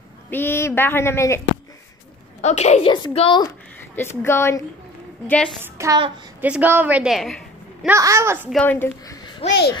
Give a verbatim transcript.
Be back in a minute. Okay, just go. Just go and just count. Just go over there. No, I was going to. Wait.